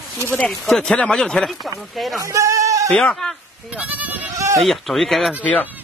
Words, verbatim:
急不得。这贴点嘛就是贴点。肥羊。肥羊。哎呀，终于改个肥羊。